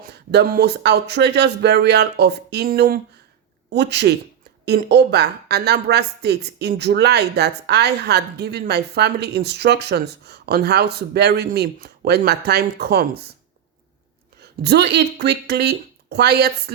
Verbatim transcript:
the most outrageous burial of Inum Uche in Oba, Anambra State, in July that I had given my family instructions on how to bury me when my time comes. Do it quickly, quietly,